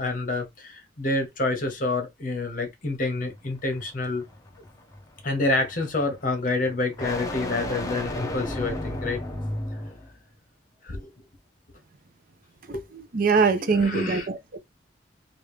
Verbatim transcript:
and uh, their choices are you know, like inten- intentional, and their actions are uh, guided by clarity rather than impulsive, I think, right? Yeah, I think that